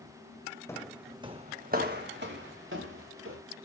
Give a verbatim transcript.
(no speech)